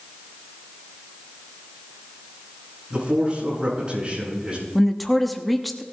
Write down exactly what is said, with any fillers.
The force of repetition is... When the tortoise reached the